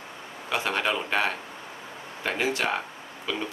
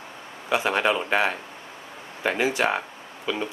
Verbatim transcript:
ก็สามารถดาวน์โหลดได้แต่เนื่องจากคุณ